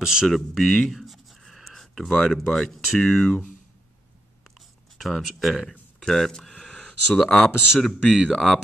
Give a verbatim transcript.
opposite of B divided by two times A. Okay? So the opposite of B, the opposite